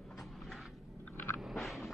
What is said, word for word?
(no speech)